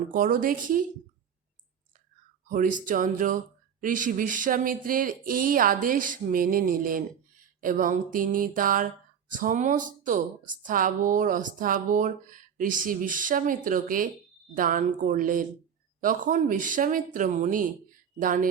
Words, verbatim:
করো দেখি। হরিশ্চন্দ্র ঋষি বিশ্বামিত্রের এই আদেশ মেনে নিলেন এবং তিনি তার সমস্ত স্থাবর অস্থাবর ঋষি বিশ্বামিত্রকে দান করলেন। তখন বিশ্বামিত্র মুনি দানের